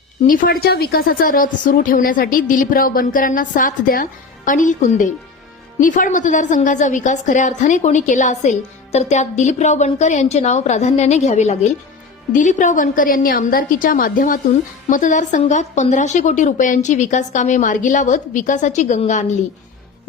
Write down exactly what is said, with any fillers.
निफाडच्या विकासाचा रथ सुरू ठेवण्यासाठी दिलीपराव बनकरांना साथ द्या, अनिल कुंदे. निफाड मतदारसंघाचा विकास खऱ्या अर्थाने कोणी केला असेल तर त्यात दिलीपराव बनकर यांचे नाव प्राधान्याने घ्यावे लागेल. दिलीपराव बनकर यांनी आमदारकीच्या माध्यमातून मतदारसंघात पंधराशे कोटी रुपयांची विकास कामे मार्गी लावत विकासाची गंगा आणली.